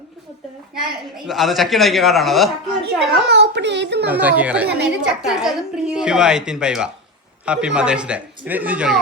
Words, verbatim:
അത് ചക്കി ഉണ്ടാക്കിയ കാർഡാണോ അത്? Happy mothers day.